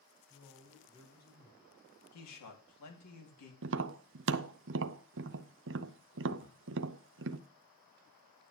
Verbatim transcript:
He shot plenty of gates.